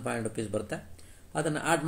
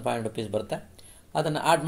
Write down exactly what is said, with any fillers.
Five hundred rupees ಬರುತ್ತೆ. ಅದನ್ನು add